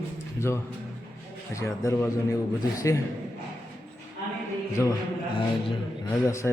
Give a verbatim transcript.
જો પછી આ દરવાજો ને એવું બધું છે. જો આ રાજા સાહેબ